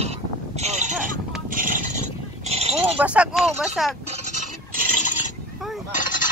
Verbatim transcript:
Oh, basag oh, basag.